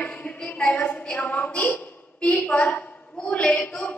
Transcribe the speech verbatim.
integrity, diversity among the people who live to